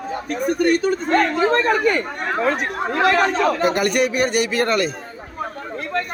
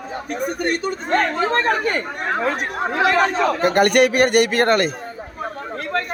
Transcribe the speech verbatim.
കളിച്ച് ജയിപ്പിക്കട്ടെ കളി.